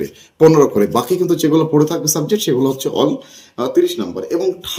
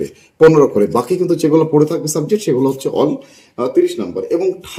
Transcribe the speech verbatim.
পনেরো করে, বাকি কিন্তু যেগুলো পড়ে থাকবে সাবজেক্ট সেগুলো হচ্ছে অল তিরিশ নম্বর। এবং